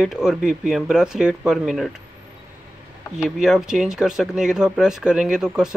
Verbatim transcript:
Rate और BPM breath rate पर minute ये भी आप चेंज कर सकते हैं। एक दफ़ा प्रेस करेंगे तो कर